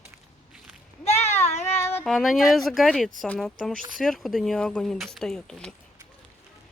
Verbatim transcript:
Да, она вот... Она не загорится, она, потому что сверху до нее огонь не достает уже.